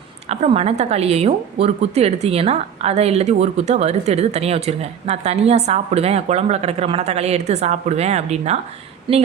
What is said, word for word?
அப்புறம் மணத்தக்காளியையும் ஒரு குத்து எடுத்திங்கன்னா அதை எல்லாத்தையும் ஒரு குத்தை வறுத்து எடுத்து தனியாக வச்சுருங்க. நான் தனியாக சாப்பிடுவேன், குழம்புல கிடக்கிற மணத்தக்காளியை எடுத்து சாப்பிடுவேன் அப்படின்னா நீங்கள்